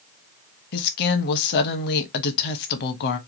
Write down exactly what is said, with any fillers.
His skin was suddenly a detestable garment.